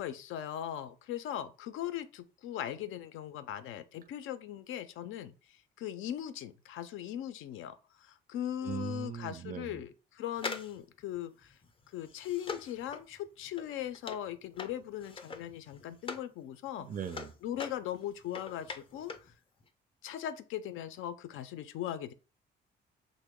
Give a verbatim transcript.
있어요. 그래서 그거를 듣고 알게 되는 경우가 많아요. 대표적인 게 저는 그 이무진, 가수 이무진이요. 그 음 네. 가수를 그런 그 그 챌린지랑 쇼츠에서 이렇게 노래 부르는 장면이 잠깐 뜬 걸 보고서 네네. 노래가 너무 좋아 가지고 찾아 듣게 되면서 그 가수를 좋아하게 됐